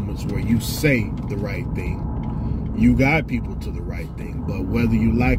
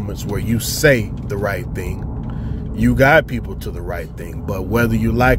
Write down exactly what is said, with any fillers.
where you say the right thing, you guide people to the right thing. But whether you like